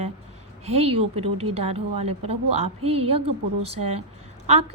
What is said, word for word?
हे युग विरोधी दाढ़ों वाले प्रभु, आप ही यज्ञ पुरुष हैं। आप